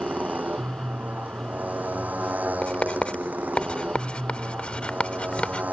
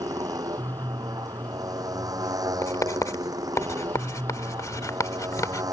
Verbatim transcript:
(no speech)